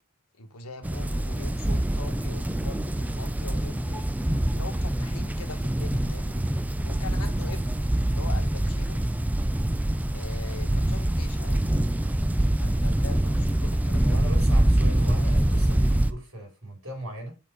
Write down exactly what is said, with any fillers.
Y pues ya como un subito, no kan riktigt att det kan hända det då är det chill. Eh, så det är يعني انا بس عندي سؤال واحد، بس الدكتور في في منطقه معينه